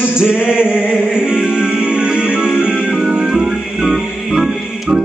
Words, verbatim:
today.